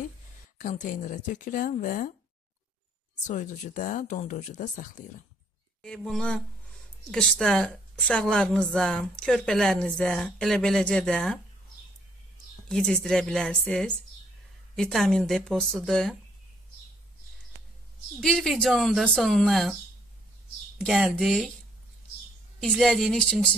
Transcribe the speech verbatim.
konteynerə tökürəm və soyuducuda, dondurucuda saxlayıram. Bunu qışda uşaqlarınıza, körpələrinizə elə beləcə də yedizdirə bilərsiniz. Vitamin deposudur. Bir videonun da sonuna geldik. İzlediğiniz için